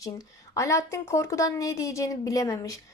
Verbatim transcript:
için. Alaaddin korkudan ne diyeceğini bilememiş.